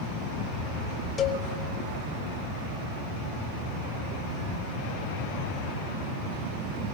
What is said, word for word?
(no speech)